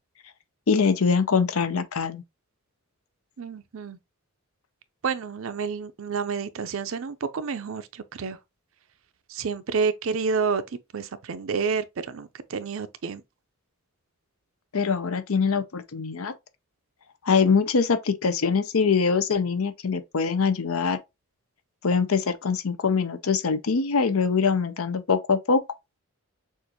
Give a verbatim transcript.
y le ayude a encontrar la calma. Ujú. Bueno, la mel la meditación suena un poco mejor, yo creo. Siempre he querido, ti pues, aprender, pero nunca he tenido tiempo. Pero ahora tiene la oportunidad. Hay muchas aplicaciones y videos en línea que le pueden ayudar. Puede empezar con cinco minutos al día y luego ir aumentando poco a poco.